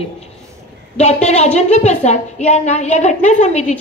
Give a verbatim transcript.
doctor Rajendra Prasad यांना या घटना समितीची